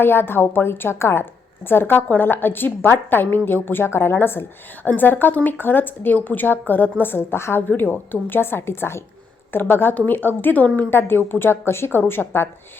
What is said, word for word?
या धावपळीच्या काळात जर का कोणाला अजिबात टायमिंग देवपूजा करायला नसेल आणि जर का तुम्ही खरंच देवपूजा करत नसेल तर हा व्हिडिओ तुमच्यासाठीच आहे। तर बघा तुम्ही अगदी दोन मिनिटात देवपूजा कशी करू शकतात